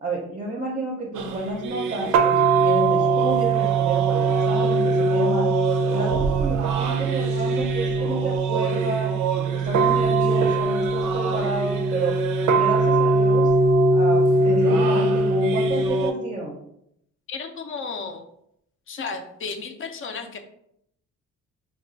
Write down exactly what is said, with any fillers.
A ver, yo me imagino que tus buenas notas vienen de estudios, de estudiar para el examen, de estudiar más. Claro, últimamente pensando que es que no te acuerdas, estás muy nervioso, no estás preparado, pero gracias a Dios, ah, te dieron un tiempo. ¿Cuántas becas dieron? Eran como, o sea, de mil personas que